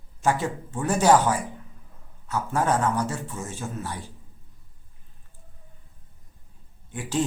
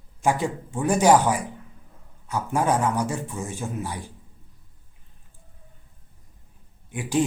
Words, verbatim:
তাকে বলে দেয়া হয় আপনার আর আমাদের প্রয়োজন নাই। এটি